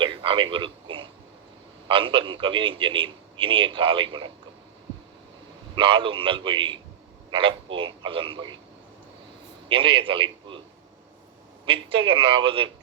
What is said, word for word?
உங்கள் அனைவருக்கும் அன்பன் கவிஞனின் இனிய காலை வணக்கம். நாளும் நல்வழி, நடப்போம் அதன் வழி. இன்றைய தலைப்பு, வித்தகனாவதற்கு